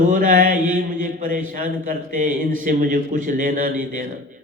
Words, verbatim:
हो रहा है, यही मुझे परेशान करते हैं, इनसे मुझे कुछ लेना नहीं देना।